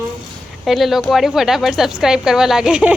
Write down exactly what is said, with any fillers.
એટલે લોકો વાળી ફટાફટ સબસ્ક્રાઈબ કરવા લાગે.